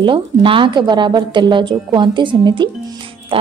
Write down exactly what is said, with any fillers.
ना के बराबर तेल जो कहती सेमिति